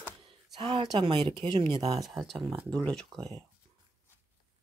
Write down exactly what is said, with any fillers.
살짝만 이렇게 해줍니다. 살짝만 눌러줄 거예요.